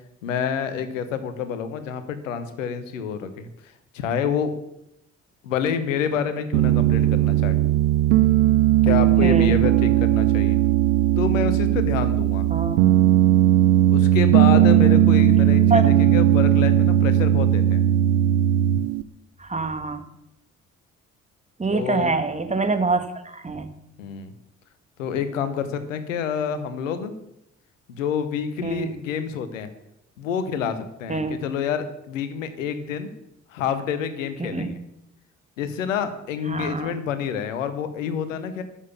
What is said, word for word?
मैं एक ऐसा पोर्टल बनाऊंगा जहाँ पे ट्रांसपेरेंसी हो रखे, चाहे वो भले ही मेरे बारे में क्यों ना कंप्लेंट करना चाहे, क्या आपको ये हम्म। बिहेवियर ठीक करना चाहिए, तो मैं उस चीज़ पे ध्यान दूंगा। उसके बाद मेरे को एक मैंने एक चीज़ देखी कि वर्क लाइफ में ना प्रेशर बहुत देते हैं। हाँ, ये तो है, तो ये तो मैंने बहुत सुना है। हम्म, तो एक काम कर सकते हैं कि अ, हम लोग जो वीकली हम्म। गेम्स होते हैं वो खिला सकते हैं, कि हम्म। चलो यार वीक में एक दिन हाफ डे में गेम हम्म। खेलेंगे, जिससे ना एंगेजमेंट हाँ। बनी रहे। और वो यही होता है ना कि